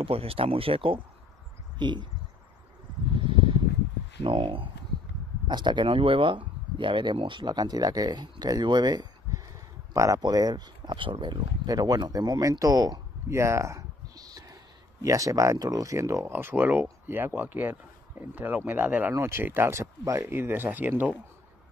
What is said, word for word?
pues está muy seco y no, hasta que no llueva ya veremos la cantidad que, que llueve para poder absorberlo. Pero bueno, de momento ya, ya se va introduciendo al suelo, ya cualquier, entre la humedad de la noche y tal, se va a ir deshaciendo